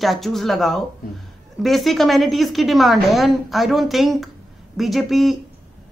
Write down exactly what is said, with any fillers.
Statues लगाओ, basic amenities की demand है। And I don't think BJP